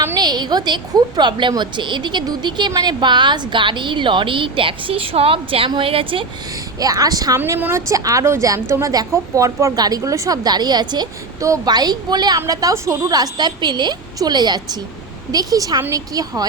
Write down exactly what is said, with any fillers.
সামনে এগোতে খুব প্রবলেম হচ্ছে। এদিকে দুদিকে মানে বাস, গাড়ি, লরি, ট্যাক্সি সব জ্যাম হয়ে গেছে। আর সামনে মনে হচ্ছে আরও জ্যাম। তোমরা দেখো পরপর গাড়িগুলো সব দাঁড়িয়ে আছে। তো বাইক বলে আমরা তাও সরু রাস্তায় পেলে চলে যাচ্ছি, দেখি সামনে কি হয়।